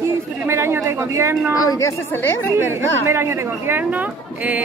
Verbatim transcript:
Primer año de gobierno. Hoy día se celebra, sí, ¿verdad? El primer año de gobierno. Eh,